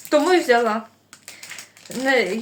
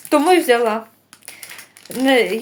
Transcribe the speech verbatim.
Тому й взяла.